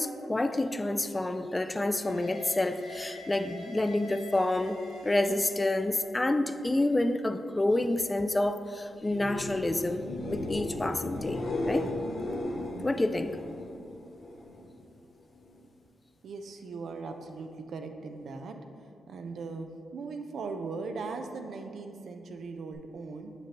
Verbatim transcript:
quietly transform, uh, transforming itself, like blending reform, resistance, and even a growing sense of nationalism with each passing day, right? What do you think? Yes, you are absolutely correct in that. And uh, moving forward, as the nineteenth century rolled on,